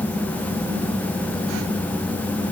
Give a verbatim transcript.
(no speech)